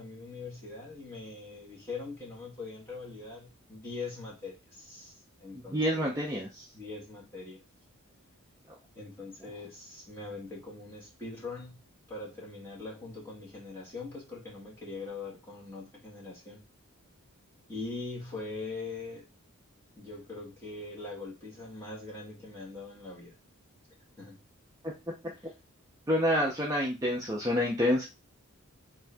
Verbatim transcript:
a mi universidad y me dijeron que no me podían revalidar diez materias. Entonces, ¿diez materias? diez materias. Entonces me aventé como un speedrun para terminarla junto con mi generación, pues porque no me quería graduar con otra generación. Y fue, yo creo que la golpiza más grande que me han dado en la vida. Suena, suena intenso, suena intenso.